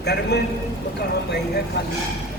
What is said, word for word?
कर्म मकाम आई है खाली